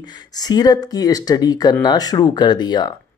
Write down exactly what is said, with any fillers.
सीरत की स्टडी करना शुरू कर दिया।